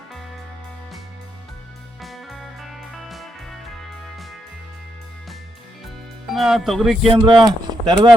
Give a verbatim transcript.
ತೊಗರಿ ಕೇಂದ್ರ ತೆರೆದ